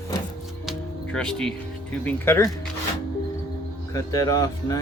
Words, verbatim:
trusty tubing cutter. Cut that off nice.